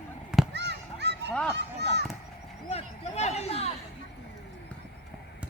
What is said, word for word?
Ah. Buat, coba.